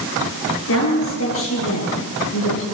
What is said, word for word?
Down the steps she went,